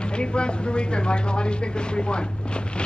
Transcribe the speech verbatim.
Any plans for the weekend, Michael? How do you think this week went?